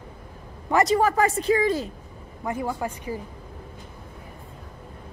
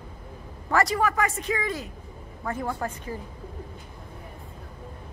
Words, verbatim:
Why'd you walk by security? Why'd he walk by security?